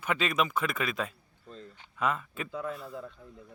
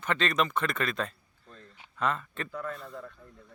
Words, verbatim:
फाटी एकदम खडखडीत आहे. हा किती